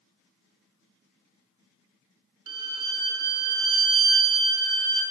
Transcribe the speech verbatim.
(no speech)